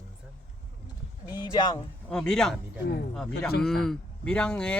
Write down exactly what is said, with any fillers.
밀양. 어 밀양. 아, 밀양. 어, 밀양. 음. 밀양에